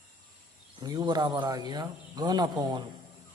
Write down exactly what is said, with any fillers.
mu बराबर आ गया one upon